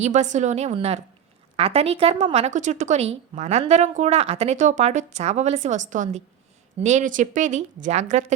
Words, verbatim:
ఈ బస్సులోనే ఉన్నారు. అతని కర్మ మనకు చుట్టుకొని మనందరం కూడా అతనితో పాటు చావవలసి వస్తోంది. నేను చెప్పేది జాగ్రత్తగా